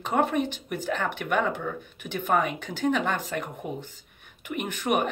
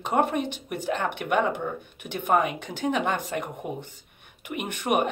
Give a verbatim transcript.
Cooperate with the app developer to define container lifecycle hosts to ensure